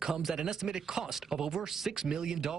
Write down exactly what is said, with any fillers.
comes at an estimated cost of over six million dollars.